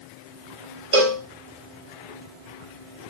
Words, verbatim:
(no speech)